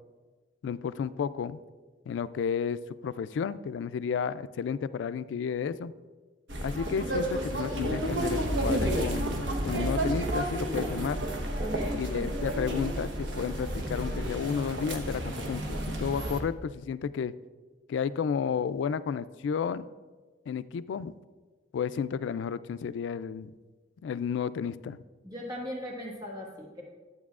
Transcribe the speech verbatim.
lo impulsa un poco en lo que es su profesión, que también sería excelente para alguien que vive de eso. Así que siento que tú no tendrías que hacer no tenistas, si lo puedes llamar, y te, te preguntas si pueden practicar aunque sea uno o dos días de la competencia. Todo va correcto, si siente que, que hay como buena conexión en equipo, pues siento que la mejor opción sería el, el nuevo tenista. Yo también lo he pensado así, creo.